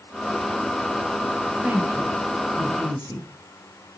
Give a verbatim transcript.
Tempo e quinze.